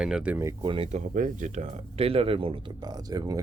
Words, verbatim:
Liner দিয়ে make করে নিতে হবে, যেটা টেইলারের মূলত কাজ। এবং